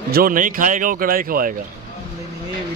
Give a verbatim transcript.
जो नहीं खाएगा वो कढ़ाई खवाएगा।